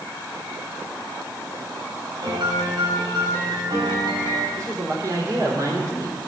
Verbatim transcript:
This is a lucky idea, Ryan.